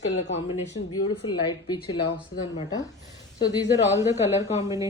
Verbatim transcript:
Colour combination beautiful light peach ఇలా వస్తుంది అనమాట. So these are all the colour combination.